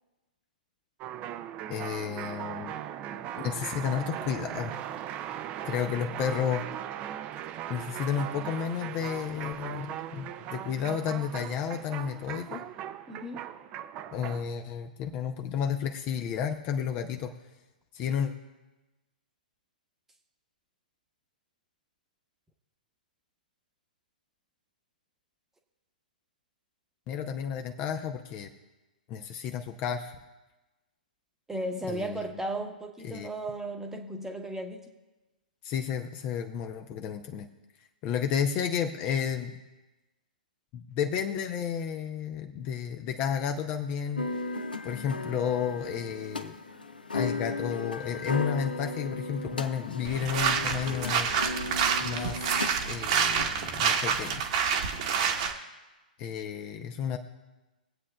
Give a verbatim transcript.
Em, necesitan hartos cuidados. Creo que los perros necesitan un poco menos de, de cuidado tan detallado, tan metódico. Ujú. Eh, tienen un poquito más de flexibilidad. En cambio, los gatitos siguen un... Dinero también una desventaja porque necesitan su caja Eh, se había y cortado un poquito, eh, no, no te escuché lo que habías dicho. sí se, se mueve un poquito el internet. Pero lo que te decía es que eh, depende de, de- de cada gato también. Por ejemplo, eh, hay gatos, es es una ventaja que, por ejemplo, pueden vivir en un tamaño más, eh, más pequeño. Eh, es una